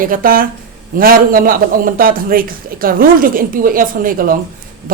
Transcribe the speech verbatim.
kata ngaruh ngamla ban ong menta thang rei ka rule juga N P W F ne kalong